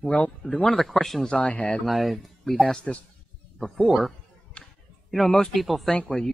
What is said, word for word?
Well, the, one of the questions I had, and I we've asked this before, you know, most people think, well, you